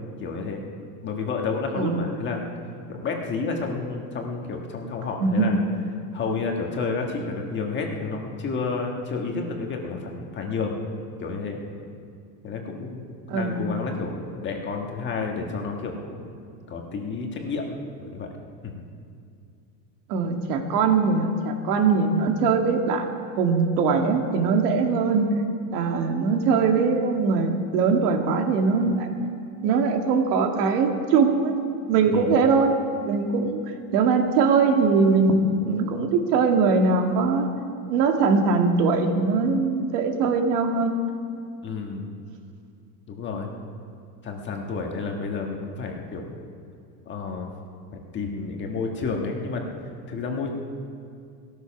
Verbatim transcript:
kiểu như thế. Bởi vì vợ tớ cũng là con út mà, thế là kiểu bét dí vào trong trong kiểu trong trong họ, thế là hầu như là kiểu chơi các chị là được nhường hết, thì nó cũng chưa chưa ý thức được cái việc là phải phải nhường kiểu như thế. Thế là cũng đang cố gắng là kiểu đẻ con thứ hai để cho nó kiểu có tí trách nhiệm như vậy. Ừ. Ờ, trẻ con thì trẻ con thì nó chơi với bạn cùng tuổi ấy, thì nó dễ hơn là nó chơi với người lớn tuổi quá thì nó lại nó lại không có cái chung ấy. Mình Ừ. cũng thế thôi, mình cũng nếu mà chơi thì mình cũng thích chơi người nào có nó sàn sàn tuổi thì nó dễ chơi nhau hơn. Ừ. Đúng rồi. Sàn sàn tuổi nên là bây giờ mình cũng phải kiểu ờ, phải tìm những cái môi trường ấy, nhưng mà thực ra môi